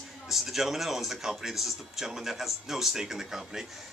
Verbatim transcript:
This is the gentleman that owns the company. This is the gentleman that has no stake in the company.